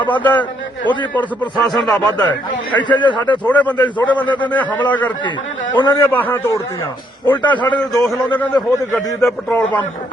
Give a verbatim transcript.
ਵਾਧਾ ਉਹਦੀ ਪੁਲਿਸ ਪ੍ਰਸ਼ਾਸਨ ਦਾ ਵਾਧਾ ਹੈ। ਇੱਥੇ ਜੇ ਸਾਡੇ ਥੋੜੇ ਬੰਦੇ ਸੀ, ਥੋੜੇ ਬੰਦੇ ਨੇ ਹਮਲਾ ਕਰਕੇ ਉਹਨਾਂ ਦੀਆਂ ਬਾਹਾਂ ਤੋੜਤੀਆਂ, ਉਲਟਾ ਸਾਡੇ ਤੇ ਦੋਸ਼ ਲਾਉਂਦੇ, ਕਹਿੰਦੇ ਖੁਦ ਗੱਡੀ ਦਾ ਪੈਟਰੋਲ ਪੰਪ